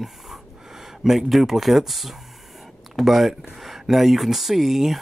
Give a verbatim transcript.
make duplicates. But now you can see